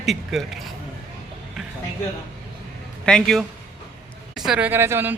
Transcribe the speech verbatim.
टिक्कर. Thank you. सर्वे करायचं म्हणून